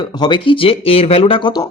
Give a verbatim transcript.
হবে কি যে এর ভ্যালুটা কত